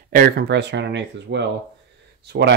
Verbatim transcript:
air compressor underneath as well. So what I